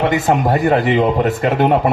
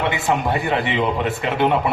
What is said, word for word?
संभाजीराजे युवा पुरस्कार देऊन आपण